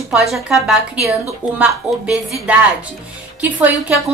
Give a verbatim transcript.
pode acabar criando uma obesidade, que foi o que aconteceu